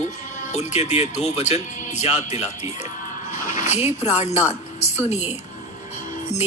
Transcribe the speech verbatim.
उनके दिए दो वचन याद दिलाती है। हे प्राणनाथ, सुनिए।